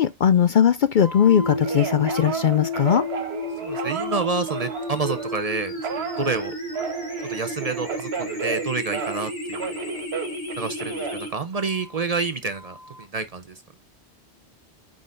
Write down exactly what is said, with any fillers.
あの、探すときはどういう形で探してらっしゃいますか？そうですね、今はそのね、Amazon とかで、どれをちょっと安めのパソコンでどれがいいかなっていうのを探してるんですけど、なんかあんまりこれがいいみたいなのが特にない感じですかね。